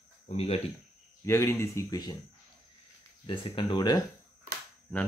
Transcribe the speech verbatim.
omega t. We are getting this equation, the second order